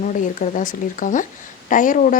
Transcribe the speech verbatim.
இருக்கிறதா சொல்லியிருக்காங்க. டயரோட